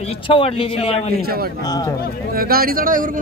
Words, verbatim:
इच्छा वाढली गेली गाडीचा ड्रायव्हर